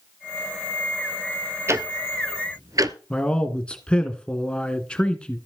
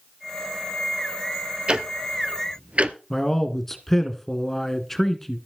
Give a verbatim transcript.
Well, it's pitiful I treat you